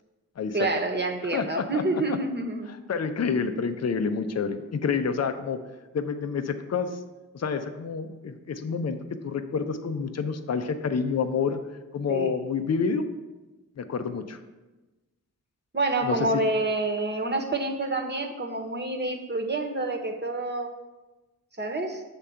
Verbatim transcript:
Ahí soy. Claro, ya entiendo. Pero increíble, pero increíble, muy chévere. Increíble, o sea, como de, de mis épocas, o sea, esa como, eh, es un momento que tú recuerdas con mucha nostalgia, cariño, amor, como Sí. muy vívido, me acuerdo mucho. Bueno, No sé como si, de una experiencia también, como muy de ir fluyendo, de que todo, ¿sabes?